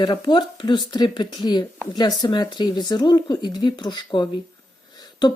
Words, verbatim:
Рапорт плюс три петлі для симетрії візерунку і дві пружкові.